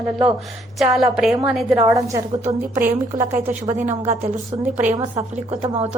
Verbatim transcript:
లలో చాలా ప్రేమ అనేది రావడం జరుగుతుంది. ప్రేమికులకైతే శుభదినంగా తెలుస్తుంది. ప్రేమ సఫలీకృతం అవుతుంది.